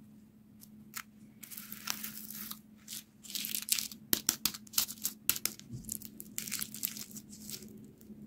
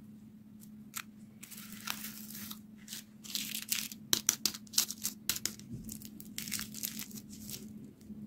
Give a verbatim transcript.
(no speech)